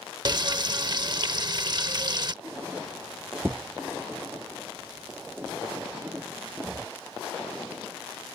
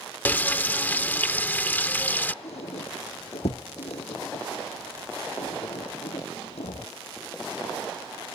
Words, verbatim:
(no speech)